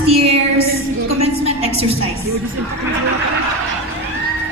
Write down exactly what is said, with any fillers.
year's commencement exercise.